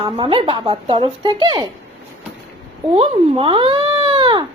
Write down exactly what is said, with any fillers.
আমার বাবার তরফ থেকে। ও মা,